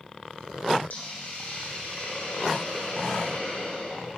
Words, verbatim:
(no speech)